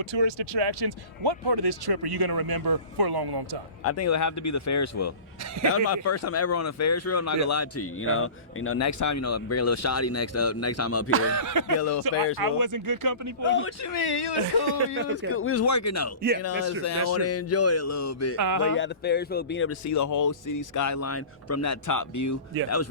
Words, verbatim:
tourist attractions. What part of this trip are you going to remember for a long, long time? I think it would have to be the Ferris wheel. That was my first time ever on a Ferris wheel. I'm not yeah. gonna lie to you. You know, uh-huh. you know, next time, you know, bring a little shoddy next up, next time up here, get a little so Ferris I, wheel. I wasn't good company for you. Oh, what you mean? You was cool. You was okay. cool. We was working though. Yeah, you know that's what I'm true. saying? That's I want to enjoy it a little bit. Uh-huh. But yeah, the Ferris wheel, being able to see the whole city skyline from that top view. Yeah, that was